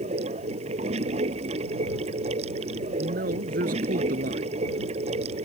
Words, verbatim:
No, there's a clue to mine.